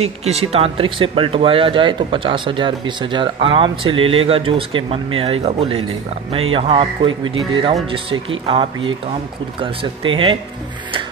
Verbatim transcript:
किसी तांत्रिक से पलटवाया जाए तो पचास हज़ार बीस हज़ार आराम से ले लेगा, जो उसके मन में आएगा वो ले लेगा। मैं यहाँ आपको एक विधि दे रहा हूँ जिससे कि आप ये काम खुद कर सकते हैं।